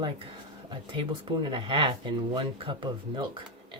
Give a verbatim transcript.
like a tablespoon and a half in one cup of milk.